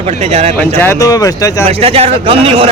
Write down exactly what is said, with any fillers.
बढ़ते जा रहा है। पंचायतों में भ्रष्टाचार भ्रष्टाचार कम नहीं हो रहा